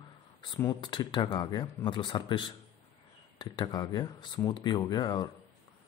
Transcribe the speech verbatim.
smooth ठीक ठाक आ गया, मतलब सरफेस ठीक ठाक आ गया, स्मूथ भी हो गया और